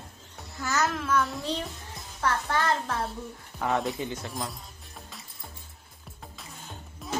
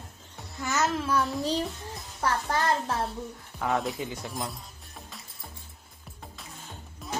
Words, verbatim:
हम, मम्मी, पापा और बाबू। हाँ देखिए लिसक मामा।